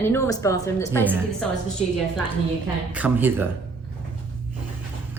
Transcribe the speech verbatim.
An enormous bathroom that's basically yeah. the size of a studio flat in the U K. Come hither.